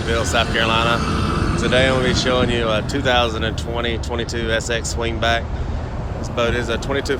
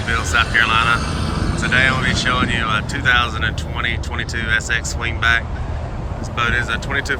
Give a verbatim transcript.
South Carolina. Today I'm going to be showing you a two thousand twenty twenty-two S X Swingback. This boat is a twenty-two